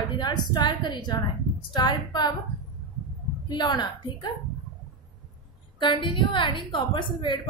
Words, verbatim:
दे नाल स्टार करी जाना है, स्टार भाव हिलाना। ठीक है। Continue adding copper sulphate